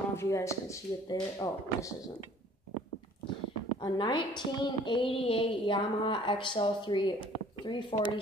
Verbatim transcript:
I don't know if you guys can see it there. Oh, this isn't. A nineteen eighty-eight Yamaha X L three three forty